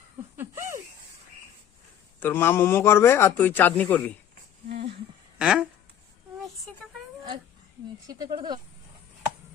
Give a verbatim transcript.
তোর মা মোমো করবে আর তুই চাটনি করবি। হ্যাঁ মিক্সিতে করে দেব, মিক্সিতে করে দেব।